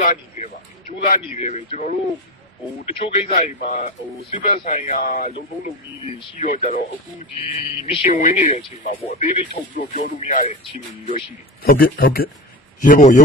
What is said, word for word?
စားနေခဲ့ပါစူးစမ်းနေခဲ့ပဲကျွန်တော်တို့ဟိုတချို့ကိစ္စတွေမှာဟိုစစ်ဘက်ဆိုင်ရာလုံထုံးလုံကြီးတွေရှိတော့ကြတော့အခုဒီ mission ဝင်နေတဲ့အချိန်မှာပေါ့အသေးသေးထုတ်ပြီးတော့ပြောလို့မရတဲ့အခြေအနေတွေရှိတယ်ဟုတ်ကဲ့ဟုတ်ကဲ့ရေပေါ်